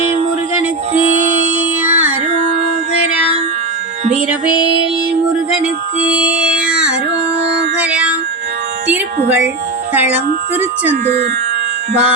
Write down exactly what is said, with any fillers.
முருகனுக்கு அரோகரா, வீரவேல் முருகனுக்கு அரோகரா. திருப்புகழ் தளம் திருச்செந்தூர்.